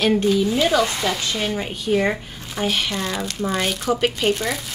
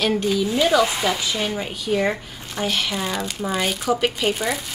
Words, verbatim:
In the middle section right here, I have my Copic paper.